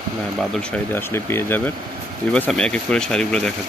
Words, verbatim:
বাদল শাড়িতে আসলে পেয়ে যাবেন। ভিউয়ার্স আমি এক এক করে শাড়িগুলো দেখাচ্ছি।